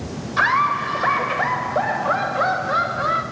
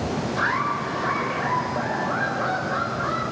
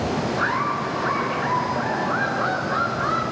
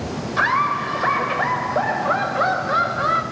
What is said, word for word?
(no speech)